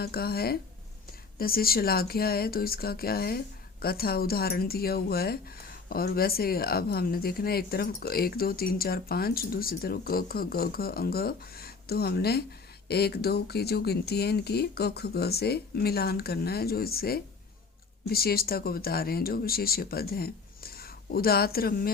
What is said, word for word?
का है, जैसे श्लाघ्या है तो इसका क्या है, कथा उदाहरण दिया हुआ है। और वैसे अब हमने देखना है, एक तरफ एक दो तीन चार पाँच, दूसरी तरफ क ख ग घ अंग, तो हमने एक दो की जो गिनती है इनकी क ख ग से मिलान करना है, जो इससे विशेषता को बता रहे हैं, जो विशेष्य पद हैं। उदात्त रम्य